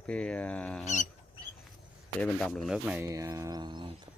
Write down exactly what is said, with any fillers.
cái phía bên trong đường nước này